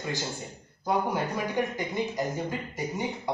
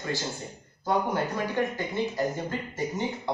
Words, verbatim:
Expression से। तो आपको मैथमेटिकल टेक्निक, एल्जेब्रिक टेक्निक